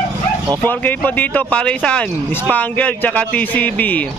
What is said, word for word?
O, four K po dito, parisan. Spangled, tsaka T C B.